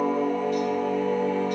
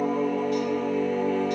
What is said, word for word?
(no speech)